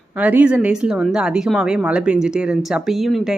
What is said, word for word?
ஆனால் ரீசன்ட் டேஸில் வந்து அதிகமாகவே மழை பெஞ்சிட்டே இருந்துச்சு. அப்போ ஈவினிங் டைம்